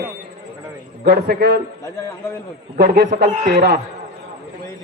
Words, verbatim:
गढ़ सकल गढ़ के सकल तेरह